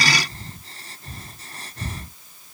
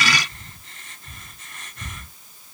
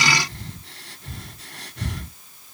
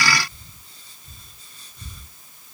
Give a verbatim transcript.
(no speech)